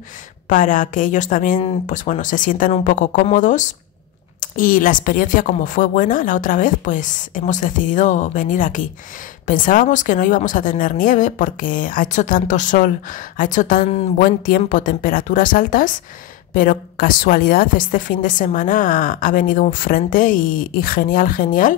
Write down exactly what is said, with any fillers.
para que ellos también, pues bueno, se sientan un poco cómodos. Y la experiencia, como fue buena la otra vez, pues hemos decidido venir aquí. Pensábamos que no íbamos a tener nieve porque ha hecho tanto sol, ha hecho tan buen tiempo, temperaturas altas, pero casualidad, este fin de semana ha, ha venido un frente y, y genial, genial.